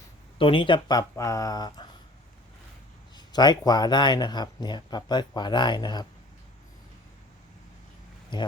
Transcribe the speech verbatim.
ตัวนี้จะปรับซ้ายขวาได้นะครับเนี่ยปรับซ้ายขวาได้นะครับนี่ค